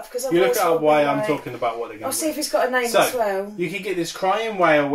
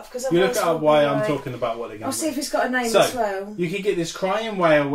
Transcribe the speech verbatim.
You look up why I'm talking about what they're going to do. I'll see if it's got a name so, as well. You can get this crying whale